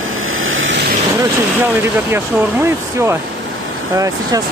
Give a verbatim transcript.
Короче, взял, ребят, я шаурмы, все. Сейчас